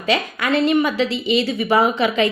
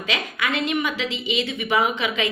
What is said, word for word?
ആണത്തെ അനന്യം പദ്ധതി ഏത് വിഭാഗക്കാർക്കായി